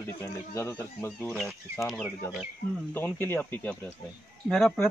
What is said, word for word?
Depend है, ज़्यादातर मजदूर है, किसान वर्ग ज़्यादा है, तो उनके लिए आपके क्या प्रयास है? मेरा